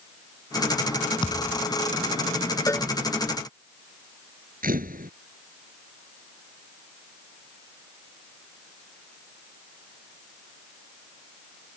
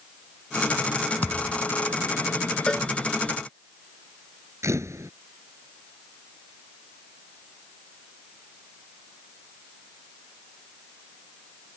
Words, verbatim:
(no speech)